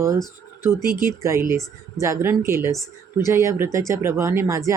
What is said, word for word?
स्तुतिगीत गायलेस, जागरण केलंस. तुझ्या या व्रताच्या प्रभावाने माझे